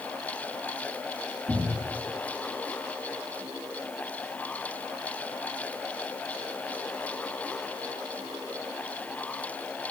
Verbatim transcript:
(no speech)